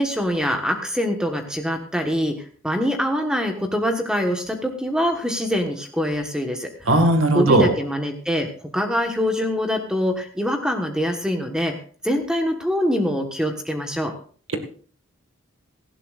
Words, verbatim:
ーションやアクセントが違ったり、場に合わない言葉遣いをしたときは不自然に聞こえやすいです。ああ、なるほ語尾だけど。真似て、他が標準語だと違和感が出やすいので、全体のトーンにも気をつけましょう。え